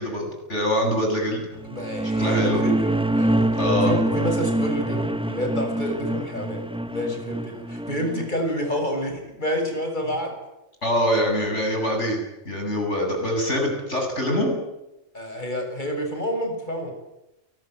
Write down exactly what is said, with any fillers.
برضه هو عنده بدله جلد شكلها حلو اه في مثلا سكوير كده اللي هي بتعرف تفهم الحيوانات. ماشي فهمت فهمت الكلب بيهوهو ليه. ماشي ماذا بعد؟ اه يعني يعني وبعدين يعني هو بس هي بتعرف تكلمه؟ آه، هي هي بيفهموها وما بتفهموا.